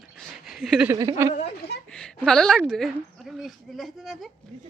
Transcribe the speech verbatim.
ভালো লাগবে?